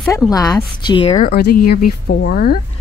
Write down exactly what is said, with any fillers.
Was it last year or the year before?